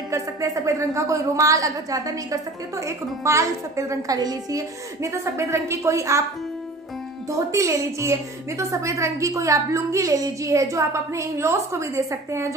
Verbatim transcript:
कर सकते हैं सफेद रंग का कोई रुमाल, अगर ज्यादा नहीं कर सकते तो एक रुमाल सफेद रंग का ले लीजिए, नहीं तो सफेद रंग की कोई आप धोती ले लीजिए, नहीं तो सफेद रंग की कोई आप लुंगी ले लीजिए, जो आप अपने इन लॉस को भी दे सकते हैं।